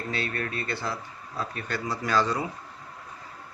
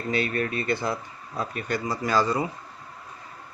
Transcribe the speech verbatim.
नई वीडियो के साथ आपकी खिदमत में हाज़िर हूँ।